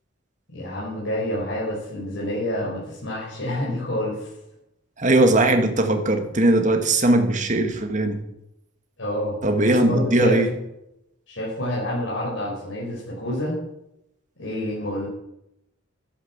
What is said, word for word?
يا عم جاية معايا بس الميزانية ما تسمحش يعني خالص. ايوه صحيح، ده انت فكرتني، ده دلوقتي السمك بالشيء الفلاني. اه طب ايه بص بقى، هنقضيها شايف ايه؟ شايف واحد عامل عرض على صينية استاكوزا. ايه ما اقول.